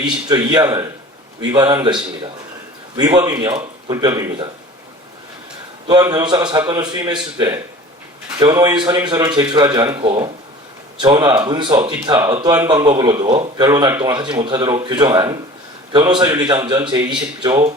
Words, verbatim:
이십조 이항을 위반한 것입니다. 위법이며 불법입니다. 또한 변호사가 사건을 수임했을 때 변호인 선임서를 제출하지 않고 전화, 문서, 기타 어떠한 방법으로도 변론 활동을 하지 못하도록 규정한 변호사윤리장전 제이십조